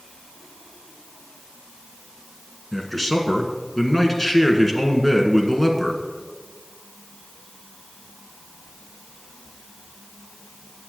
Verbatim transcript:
After supper, the knight shared his own bed with the leper.